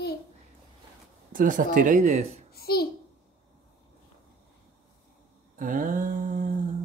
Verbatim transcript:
Sí. ¿Son los asteroides? Sí. Ah.